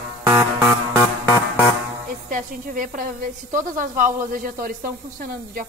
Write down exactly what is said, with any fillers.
Esse teste a gente vê para ver se todas as válvulas ejetoras estão funcionando de acordo